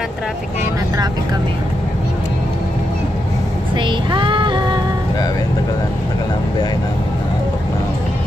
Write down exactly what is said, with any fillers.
Ang traffic ngayon, na traffic kami. Say hi! Grabe, tagal na, tagal na ang biyahe namin.